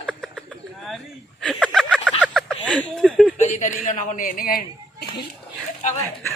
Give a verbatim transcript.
Kasi tadi lang ako nene ngayon.